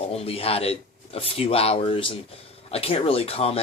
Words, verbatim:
only had it a few hours, and I can't really comment